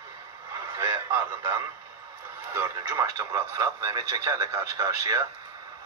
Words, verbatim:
Ve ardından dördüncü maçta Murat Fırat Mehmet Çeker'le karşı karşıya.